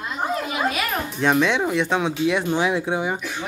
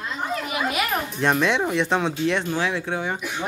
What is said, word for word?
Ya mero, ya estamos diez, nueve creo yo.